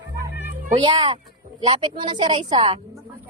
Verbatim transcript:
Kuya, lapit mo na si Raisa.